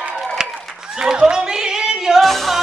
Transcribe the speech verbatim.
So call me in your heart.